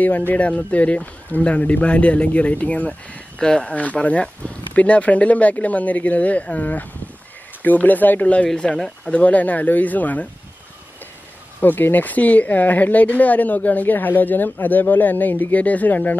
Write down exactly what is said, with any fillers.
ഈ വണ്ടിയുടെ അന്നത്തെ ഒരു എന്താണ് ഡിമാൻഡ് അല്ലെങ്കിൽ റേറ്റിംഗ് എന്ന് ഒക്കെ പറഞ്ഞാൽ. പിന്നെ ഫ്രണ്ടിലും ബാക്കിലും വന്നിരിക്കുന്നത് ട്യൂബ്ലെസ് ആയിട്ടുള്ള വീൽസാണ്, അതുപോലെ തന്നെ അലോയ്സുമാണ്. ഓക്കെ, നെക്സ്റ്റ് ഈ ഹെഡ്ലൈറ്റിൻ്റെ കാര്യം നോക്കുകയാണെങ്കിൽ ഹലോജനും അതേപോലെ തന്നെ ഇൻഡിക്കേറ്റേഴ്സ് രണ്ടെണ്ണം